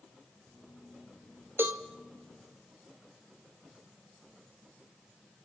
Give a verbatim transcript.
(no speech)